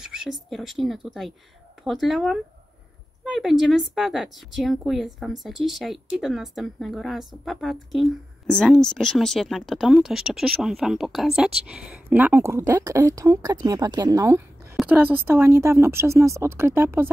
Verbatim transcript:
Wszystkie rośliny tutaj podlałam. No i będziemy spadać. Dziękuję Wam za dzisiaj i do następnego razu. Papatki. Zanim spieszymy się jednak do domu, to jeszcze przyszłam Wam pokazać na ogródek tą katmię bagienną, która została niedawno przez nas odkryta poza